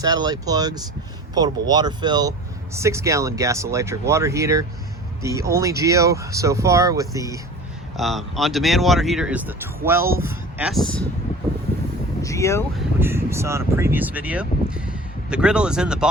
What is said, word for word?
satellite plugs, potable water fill, six gallon gas electric water heater. The only Geo so far with the um, on-demand water heater is the twelve S Geo, which you saw in a previous video. The griddle is in the bottom.